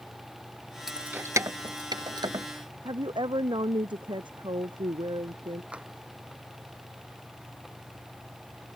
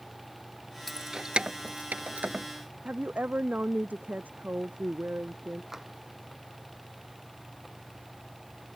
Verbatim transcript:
Have you ever known me to catch cold through wearing tint?